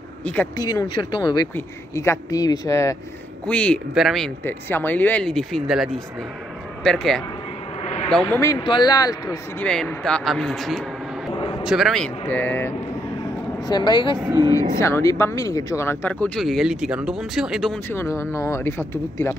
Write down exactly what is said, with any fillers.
i cattivi in un certo modo, poi qui i cattivi, cioè qui veramente siamo ai livelli dei film della Disney, perché da un momento all'altro si diventa amici, cioè veramente sembra che questi siano dei bambini che giocano al parco giochi, che litigano dopo un secondo e dopo un secondo hanno rifatto tutti la